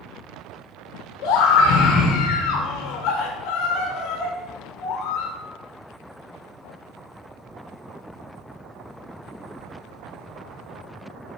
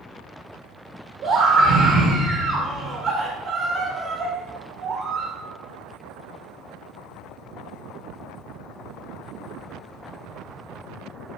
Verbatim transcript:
(no speech)